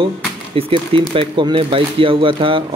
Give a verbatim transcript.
इसके तीन पैक को हमने बाई किया हुआ था